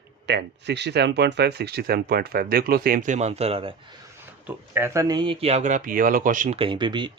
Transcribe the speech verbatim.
Ten, sixty seven point five, sixty seven point five, देख लो same same answer आ रहा है। तो ऐसा नहीं है कि अगर आप ये वाला क्वेश्चन कहीं पे भी